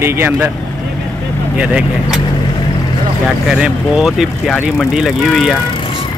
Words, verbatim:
के अंदर ये देखें क्या करें, बहुत ही प्यारी मंडी लगी हुई है।